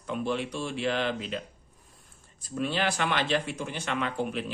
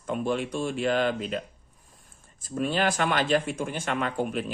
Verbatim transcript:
tombol itu dia beda. Sebenarnya sama aja, fiturnya sama, komplitnya